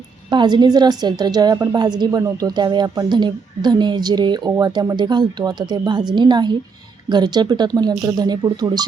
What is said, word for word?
भाजणी जर असेल तर ज्यावेळी आपण भाजणी बनवतो त्यावेळी आपण धने धने जिरे ओवा त्यामध्ये घालतो. आता ते भाजणी नाही, घरच्या पिठात म्हटल्यानंतर धनेपूड थोडीशी